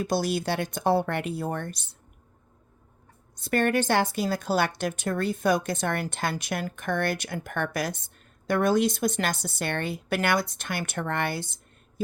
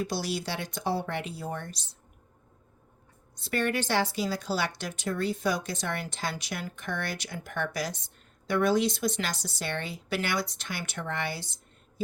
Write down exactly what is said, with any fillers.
believe that it's already yours. Spirit is asking the collective to refocus our intention, courage, and purpose. The release was necessary, but now it's time to rise.